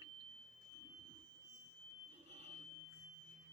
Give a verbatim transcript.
(no speech)